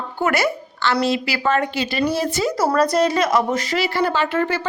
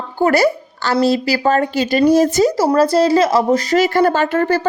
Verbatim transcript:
করে আমি পেপার কেটে নিয়েছি। তোমরা চাইলে অবশ্যই এখানে বাটার পেপার